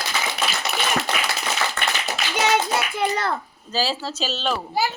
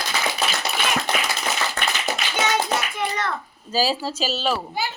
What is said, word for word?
જયેશનો છેલ્લો જયેશનો છેલ્લો